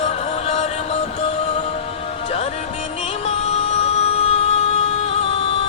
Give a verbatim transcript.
ভোলার মতো যার বিনিময়